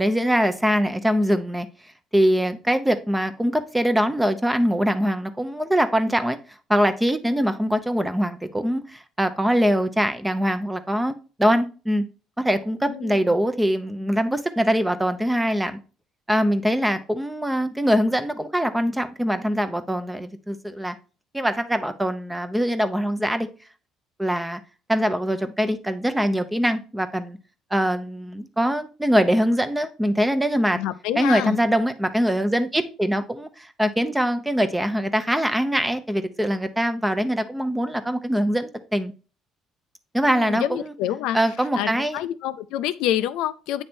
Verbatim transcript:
Đấy diễn ra ở xa này, ở trong rừng này, thì, ờ, cái việc mà cung cấp xe đưa đón rồi cho ăn ngủ đàng hoàng nó cũng rất là quan trọng ấy. Hoặc là chí ít nếu như mà không có chỗ ngủ đàng hoàng thì cũng, ờ, có lều trại đàng hoàng hoặc là có đồ ăn, ừm, có thể cung cấp đầy đủ thì người ta mới có sức người ta đi bảo tồn. Thứ hai là, ờ, mình thấy là cũng, ơ, cái người hướng dẫn nó cũng khá là quan trọng khi mà tham gia bảo tồn. Tại vì thực sự là khi mà tham gia bảo tồn, à, ví dụ như động vật hoang dã đi, là tham gia bảo tồn trồng cây đi, cần rất là nhiều kỹ năng và cần, ờ, có cái người để hướng dẫn nữa. Mình thấy là nếu như mà Hợp lý cái người tham ha. gia đông ấy, mà cái người hướng dẫn ít thì nó cũng, ờ, khiến cho cái người trẻ h người ta khá là ái ngại ấy. Tại vì thực sự là người ta vào đấy người ta cũng mong muốn là có một cái người hướng dẫn tận tình. Thứ ba là nó Giống như, cũng, kiểu mà, ờ, có một à, cái mới vô mà chưa biết gì, đúng hông? Chưa biết